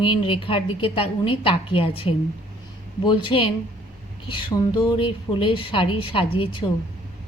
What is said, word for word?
রঙিন রেখার দিকে তা উনি তাকিয়ে আছেন। বলছেন, কি সুন্দর এই ফুলের শাড়ি সাজিয়েছ,